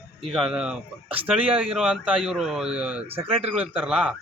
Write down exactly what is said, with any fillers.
ಈಗ ಸ್ಥಳೀಯವಾಗಿರುವಂಥ ಇವರು ಸೆಕ್ರೆಟರಿಗಳು ಇರ್ತಾರಲ್ಲ